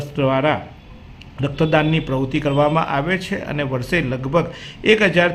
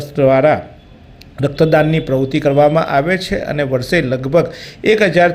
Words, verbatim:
દ્વારા રક્તદાનની પ્રવૃત્તિ કરવામાં આવે છે અને વર્ષે લગભગ એક હજાર